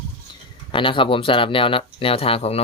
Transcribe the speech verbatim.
อันนะครับผมสำหรับแนวแนวทางของ